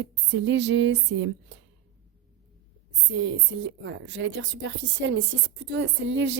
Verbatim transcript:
c'est léger, c'est, c'est, c'est lé- voilà, j'allais dire superficiel, mais si c'est plutôt, c'est léger.